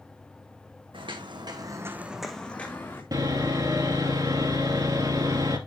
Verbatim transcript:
(no speech)